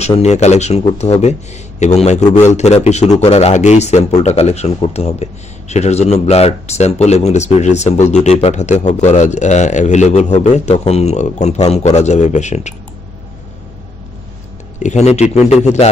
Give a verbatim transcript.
নিয়ে কালেকশন করতে হবে এবং মাইক্রোবিয়াল থেরাপি শুরু করার আগেই স্যাম্পলটা কালেকশন করতে হবে। সেটার জন্য ব্লাড স্যাম্পল এবং রেসপিরেটরি স্যাম্পল দুটোই পাঠাতে হবে, করা অ্যাভেলেবল হবে, তখন কনফার্ম করা যাবে পেশেন্ট। এখানে ট্রিটমেন্টের ক্ষেত্রে